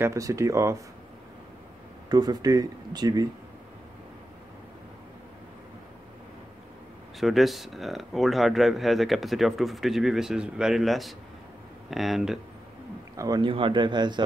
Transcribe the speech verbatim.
capacity of two hundred fifty G B. So this uh, old hard drive has a capacity of two hundred fifty G B, which is very less, and our new hard drive has a